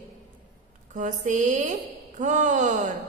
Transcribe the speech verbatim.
ઘ સે ઘર.